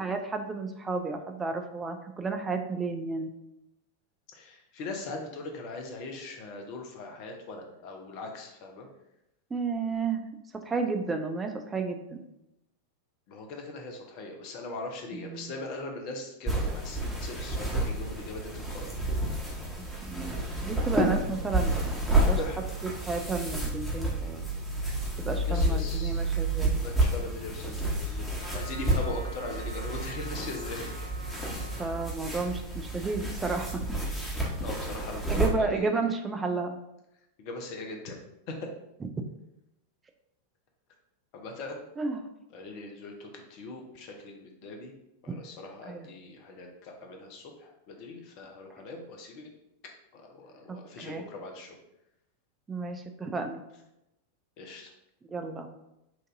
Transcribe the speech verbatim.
حياة حد من صحابي أو حد أعرفه، هو إحنا كلّنا حياتنا ليل يعني. في ناس ساعات بتقول لِك أنا عايز أعيش دور في حياة ولد أو العكس فاهمة؟ ياه! سطحية جدًا، أمنية سطحية جدًا. ما هو كده، كده هي سطحية، بس أنا ما أعرفش ليه، بس إمم. دايمًا أغلب الناس كده لمّا تس تتسأل السؤال ده بيجاوبوا الإجابة ديّة تلقائي. دي بتبقى ناس مثلًا ما عندهاش حد شريك حياتها من الجنسين، فما بتبقاش يس، فاهمة يس. الدنيا ماشية إزاي. ما أنتيش فاهمة الدنيا ماشية إزاي، بالضبط. عايزين يفهموا أكتر، عايزين يجربوا الدنيا ماشية إزاي. فالموضوع مش مش لذيذ بصراحة. آه بصراحة أنا متفق إجابة معاكِ إجابة جدًا. مش في محلها. إجابة سيئة جدًا. عامةً I really enjoyed talking to you شكلِك بتنامي، وأنا الصراحة أيوه. عندي حاجات أعملها الصبح بدري، فهاروح أنام وأسيبِك و و وأقفشِك أوكي. بكرة بعد الشغل. ماشي اتفقنا. قشطة. يالّا.